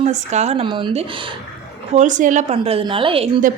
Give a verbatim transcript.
பிஸ்னஸ்க்காக நம்ம வந்து ஹோல்சேலாக பண்ணுறதுனால இந்த